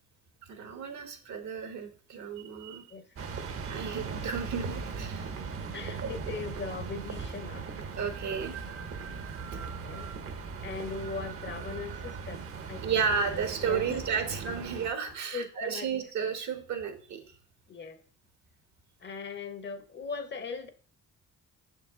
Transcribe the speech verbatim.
Ravana's brother helped Rama. I don't know. This is uh, Vibhishana. Okay. And who was Ravana's sister? I think Yeah, the story starts from here. Uh, Shurpanakha. She's uh, Shurpanakhi. Yes. And uh, who was the eld?